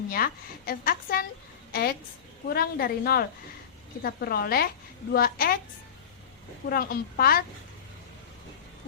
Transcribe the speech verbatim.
Ya, f aksen X kurang dari nol, kita peroleh dua X kurang empat